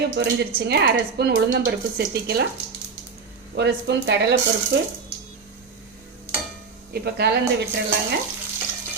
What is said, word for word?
பொரிஞ்சிருச்சுங்க. அரை ஸ்பூன் உளுந்தம்பருப்பு சேர்த்திக்கலாம், ஒரு ஸ்பூன் கடலைப்பருப்பு. இப்போ கலந்து விட்டுறலாங்க.